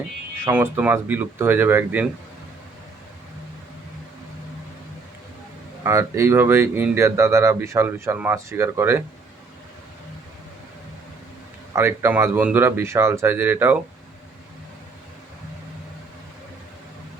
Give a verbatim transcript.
সমস্ত মাছ বিলুপ্ত হয়ে যাবে একদিন। আর এইভাবেই ইন্ডিয়ার দাদারা বিশাল বিশাল মাছ শিকার করে। আরেকটা মাছ বন্ধুরা, বিশাল সাইজের, এটাও